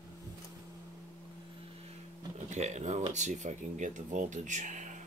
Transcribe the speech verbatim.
Okay, now let's see if I can get the voltage.